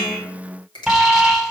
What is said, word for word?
(no speech)